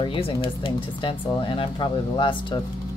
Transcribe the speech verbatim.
We're using this thing to stencil, and I'm probably the last to